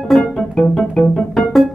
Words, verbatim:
(no speech)